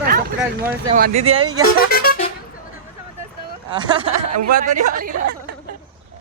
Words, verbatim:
Surprise મળશે. મારી દીદી આવી ગયા. ઉભા તો